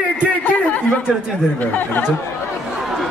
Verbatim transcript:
이박자를 치면 되는 거예요. 알겠죠?